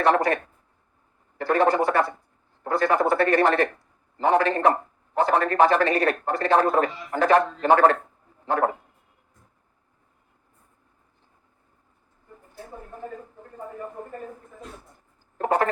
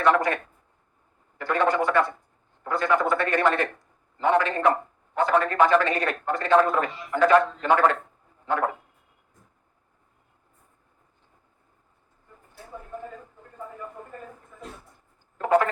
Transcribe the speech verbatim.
Exam में पूछेंगे कि चोरी का क्वेश्चन पूछ सकते हैं आपसे, तो फिर उस केस में आपसे पूछ सकते हैं कि यदि मान लीजिए non operating income cost accountant की पांच हजार रुपए नहीं लिखी गई तो इसके लिए क्या यूज करोगे, अंडर चार्ज या नॉट रिकॉर्डेड, नॉट रिकॉर्डेड। तो प्रॉफिट